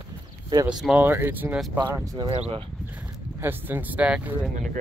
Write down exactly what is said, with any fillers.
We have a smaller H and S box, and then we have a Heston stacker, and then a